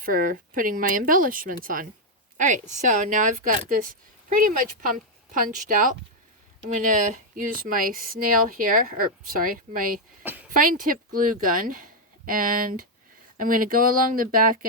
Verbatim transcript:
for putting my embellishments on. Alright, so now I've got this pretty much pump, punched out. I'm going to use my snail here, or sorry, my fine tip glue gun, and I'm going to go along the back